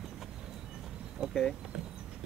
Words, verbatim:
Okay.